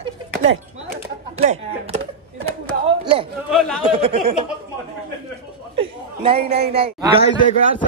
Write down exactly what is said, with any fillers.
Le. Le. ले नहीं नहीं नहीं गाइस देखो यार